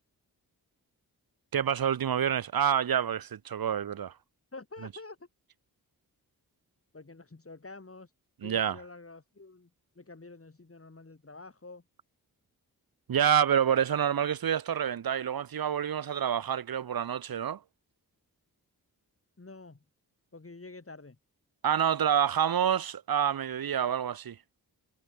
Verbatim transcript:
¿Qué pasó el último viernes? Ah, ya, porque se chocó, es verdad. De hecho, Porque nos chocamos, tuve que ir a ya. la grabación, me cambiaron el sitio normal del trabajo. Ya, pero por eso normal que estuvieras todo reventado. Y luego encima volvimos a trabajar, creo, por la noche, ¿no? No, porque yo llegué tarde. Ah, no, trabajamos a mediodía o algo así.